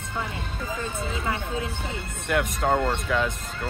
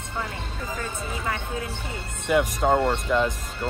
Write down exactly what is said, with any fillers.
It's funny. Prefer to eat my food in peace. They have Star Wars guys going